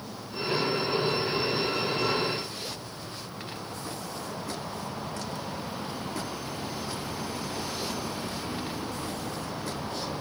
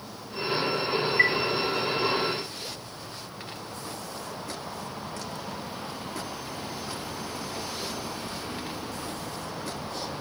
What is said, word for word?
(no speech)